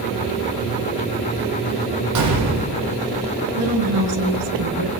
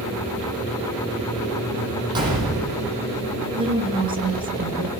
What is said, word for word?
Little house on the scale.